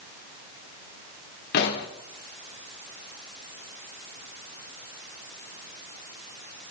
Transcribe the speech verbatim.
(no speech)